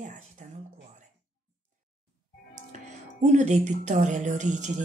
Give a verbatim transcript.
agitano il cuore. Uno dei pittori alle origini